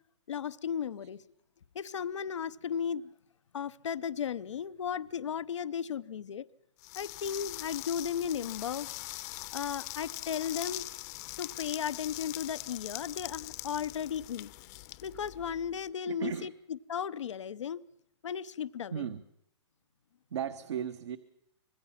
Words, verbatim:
lasting memories. If someone asked me after the journey what the, what year they should visit, I think I'd give them a number. Uh, I'd tell them to pay attention to the year they are already in, because one day they'll miss it without realizing when it slipped away. Hmm. That feels real.